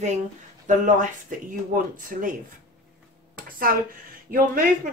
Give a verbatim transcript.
living the life that you want to live. So your movement